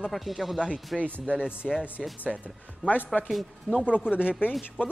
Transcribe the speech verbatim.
para quem quer rodar Ray Trace, D L S S, etcétera. Mas para quem não procura de repente, pode